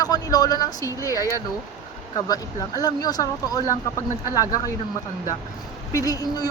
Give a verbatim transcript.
Ako ni Lolo ng sili, ayan o, kabait lang. Alam nyo, sa totoo lang, kapag nag-alaga kayo ng matanda, piliin nyo